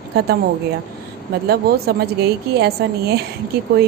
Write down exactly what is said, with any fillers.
ख़त्म हो गया। मतलब वो समझ गई कि ऐसा नहीं है कि कोई